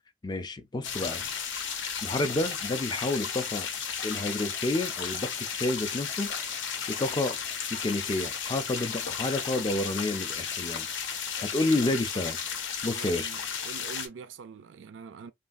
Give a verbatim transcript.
ماشي، بُص بقى، المحرك ده ده بيحوّل الطاقة الهيدروليكية أو الضغط السائل ذات نفسه لطاقة ميكانيكية، حركة د حركة دورانية من الآخر يعني. هتقول لي إزاي بيشتغل؟ بُص يا باشا. إيه ال إيه اللي بيحصل يعني أنا أنا